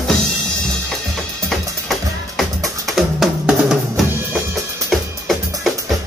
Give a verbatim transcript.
(no speech)